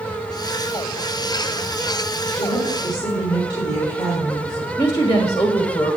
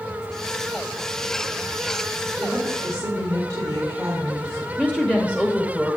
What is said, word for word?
Mister Dennis Overthorpe